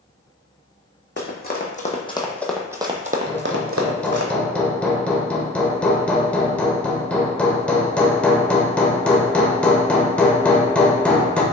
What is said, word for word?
(no speech)